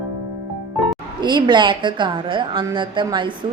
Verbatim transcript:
ഈ black car അന്നത്തെ മൈസൂർ